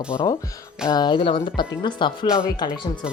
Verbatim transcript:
போகிறோம். இதில் வந்து பார்த்திங்கன்னா சஃப்லாவே கலெக்ஷன்ஸ்